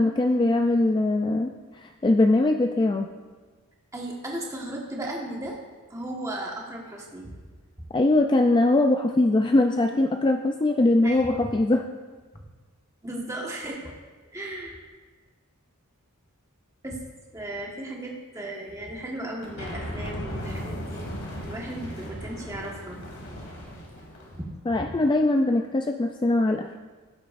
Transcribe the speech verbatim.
لمّا كان بيعمل البرنامج بتاعه. أي أنا استغربت بقى إن ده هو أكرم حسني. أيوه كان هو أبو حفيظة، إحنا مش عارفين أكرم حسني غير إن هو أبو أيوه، حفيظة. بالضبط. بس في حاجات يعني حلوة أوي من الأفلام والحاجات دي، الواحد ما كانش يعرفها. فإحنا دايمًا بنكتشف نفسنا مع الأفلام.